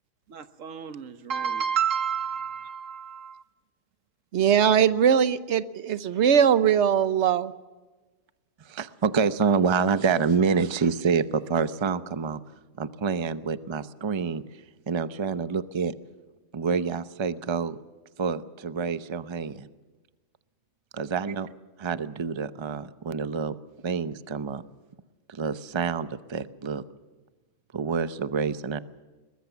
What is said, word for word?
My phone is ringing. Yeah, it really, it it's real, real low. Okay, so while I got a minute, she said, before her song come on, I'm playing with my screen, and I'm trying to look at where y'all say go for to raise your hand. Because I know how to do the, uh, when the little things come up, the little sound effect, look. But where's the raising it?